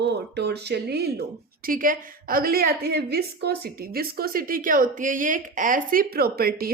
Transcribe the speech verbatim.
टॉर्शली लो। ठीक है, अगली आती है विस्कोसिटी। विस्कोसिटी क्या होती है? ये एक ऐसी प्रॉपर्टी